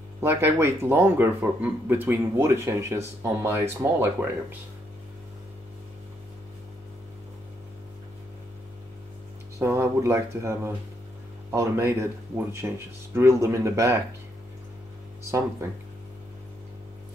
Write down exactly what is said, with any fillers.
Like I wait longer for between water changes on my small aquariums. So I would like to have a automated water changes. Drill them in the back. Something.